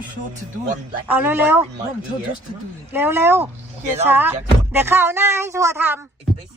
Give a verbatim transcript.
sure to do it เอาเร็วๆ just to do it เร็วๆอย่าช้าเดี๋ยวคราวหน้าให้ชัวร์ทำ